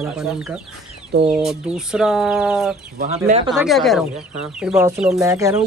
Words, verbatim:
पानी इनका। तो दूसरा मैं पता क्या कह रहा हूँ, एक बात सुनो, मैं कह रहा हूँ